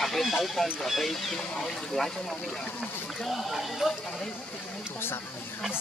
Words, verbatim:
Phải tới trên rồi phải lái xuống không biết nào.